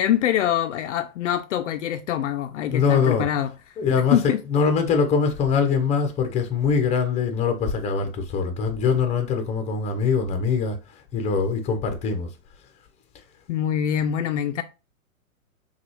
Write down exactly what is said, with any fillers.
Bien, pero eh, a- no apto a cualquier estómago, hay que No, estar no. preparado. Y además se- normalmente lo comes con alguien más porque es muy grande y no lo puedes acabar tú solo. Entonces yo normalmente lo como con un amigo, una amiga y lo y compartimos. Muy bien, bueno, me encanta.